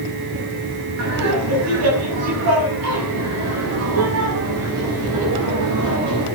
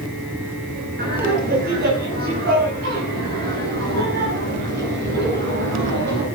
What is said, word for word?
(no speech)